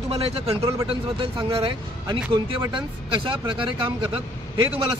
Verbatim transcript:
तुम्हाला याच्या control buttons बद्दल सांगणार आहे आणि कोणते बटन्स कशा प्रकारे काम करतात हे तुम्हाला